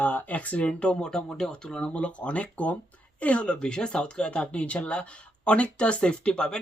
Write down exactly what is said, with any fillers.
অ্যাক্সিডেন্টও মোটামুটি তুলনামূলক অনেক কম। এই হলো বিষয়। সাউথ কোরিয়াতে আপনি ইনশাল্লাহ অনেকটা সেফটি পাবেন।